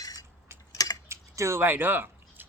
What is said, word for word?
จื้อไว้เด้อ